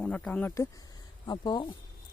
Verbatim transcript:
കേട്ടോ അങ്ങോട്ട്. അപ്പോൾ